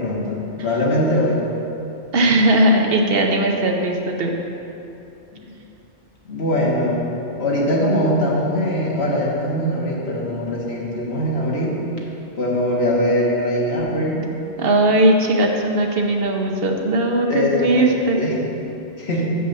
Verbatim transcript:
Probablemente ¿Y qué animes te has visto tú? bueno, ahorita como estamos, eh, ahora ya no estamos en abril, pero como recién estuvimos en abril, pues me volví a ver Rain Apple. Ay, Chigatsu no Kimi no Uso. No, ¿los Eh, viste?